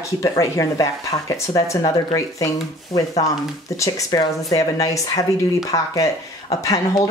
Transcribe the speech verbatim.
keep it right here in the back pocket. So that's another great thing with um, the Chick Sparrows is they have a nice heavy duty pocket, a pen holder